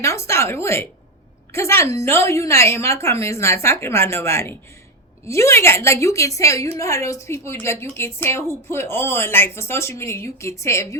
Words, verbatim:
Don't start what? Because I know you not in my comments not talking about nobody. You ain't got, like, you can tell, you know how those people, like, you can tell who put on, like, for social media, you can tell. If you